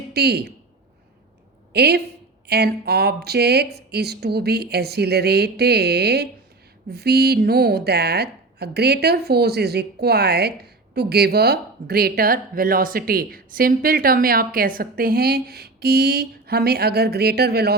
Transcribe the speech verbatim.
T. If an object is to be accelerated, we know that a greater force is required to give a greater velocity. Simple term में आप कह सकते हैं कि हमें अगर greater velocity